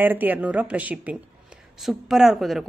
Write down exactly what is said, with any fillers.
ஆயிரத்தி இரநூறுவா plus shipping. சூப்பராக இருக்கும். இதில்